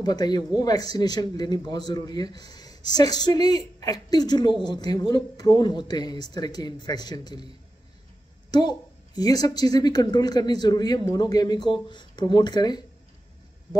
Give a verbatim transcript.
बताइए, वो वैक्सीनेशन लेनी बहुत ज़रूरी है। सेक्सुअली एक्टिव जो लोग होते हैं वो लोग प्रोन होते हैं इस तरह के इन्फेक्शन के लिए, तो ये सब चीज़ें भी कंट्रोल करनी ज़रूरी है। मोनोगेमी को प्रमोट करें।